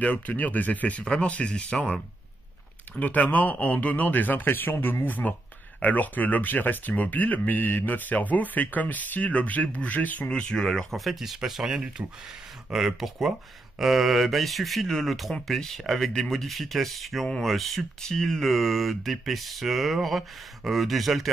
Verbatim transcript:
à obtenir des effets vraiment saisissants, hein, notamment en donnant des impressions de mouvement, alors que l'objet reste immobile, mais notre cerveau fait comme si l'objet bougeait sous nos yeux, alors qu'en fait, il ne se passe rien du tout. Euh, pourquoi ? Euh, ben, il suffit de le tromper avec des modifications euh, subtiles euh, d'épaisseur, euh, des altérations